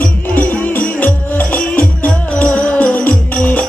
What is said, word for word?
(no speech)